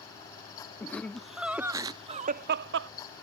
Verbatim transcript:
(no speech)